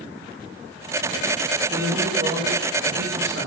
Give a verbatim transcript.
Thank you for